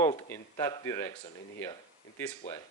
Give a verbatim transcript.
in that direction, in here, in this way.